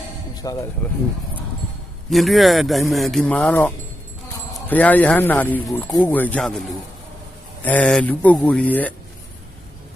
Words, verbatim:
စားတယ်ဆိုရင်တွေ့တဲ့အတိုင်းပဲဒီမှာတော့ဘုရားရဟန္တာတွေကိုကိုးကွယ်ကြတယ်လို့အဲလူပုဂ္ဂိုလ်တွေရဲ့